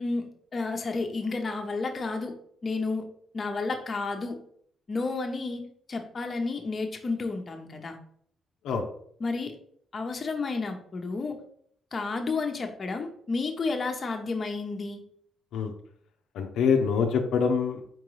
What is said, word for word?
హ్మ్. ఆహ్, సరే ఇంక నా వల్ల కాదు. నేను నా వల్ల కాదు. నో అని చెప్పాలని నేర్చుకుంటూ ఉంటాం కదా! అవును. మరి అవసరమైనప్పుడు కాదు అని చెప్పడం మీకు ఎలా సాధ్యమైంది? హ్మ్. అంటే నో చెప్పడం